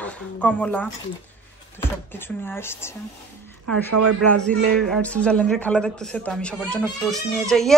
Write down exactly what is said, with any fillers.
কমলা তো সবকিছু নিয়ে আসছে। আর সবাই ব্রাজিলের আর সুইজারল্যান্ডের খেলা দেখতেছে, তো আমি সবার জন্য ফ্রুটস নিয়ে যাই।